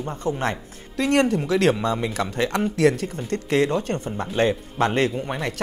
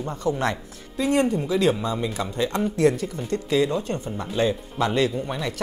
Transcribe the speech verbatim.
số ba không này. Tuy nhiên thì một cái điểm mà mình cảm thấy ăn tiền trên cái phần thiết kế đó chính là phần bản lề. Bản lề của mẫu máy này chắc